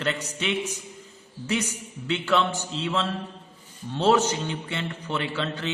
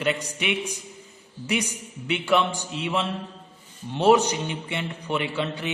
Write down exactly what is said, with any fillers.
statistics. This becomes even more significant for a country